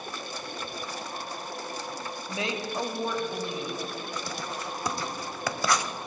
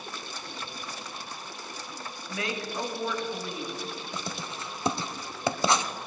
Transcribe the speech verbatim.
Make a war for me.